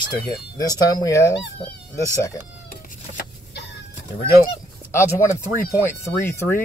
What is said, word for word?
ticket. This time we have the second. Here we go. Odds of one in three point three three.